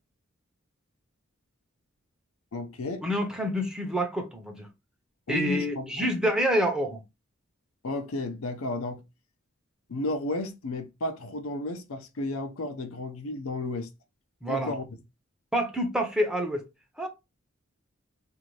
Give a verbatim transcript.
Ok. On est en train de suivre la côte, on va dire. Oui, oui, je Et comprends. juste derrière, il y a Oran. Ok, d'accord. Donc, nord-ouest, mais pas trop dans l'ouest parce qu'il y a encore des grandes villes dans l'ouest. Voilà. Encore ouest. Pas tout à fait à l'ouest. Ah,